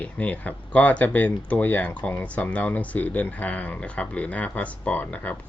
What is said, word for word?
นี่ครับก็จะเป็นตัวอย่างของสำเนาหนังสือเดินทางนะครับหรือหน้าพาสปอร์ตนะครับ